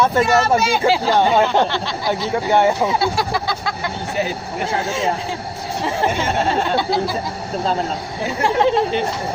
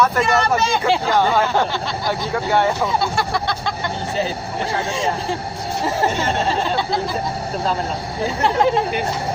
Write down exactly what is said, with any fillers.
Ato na, mag-ikot na. Mag-ikot gaya mo. Masyado kaya. Tumtaman lang.